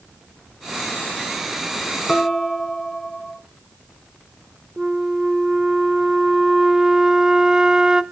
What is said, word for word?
(no speech)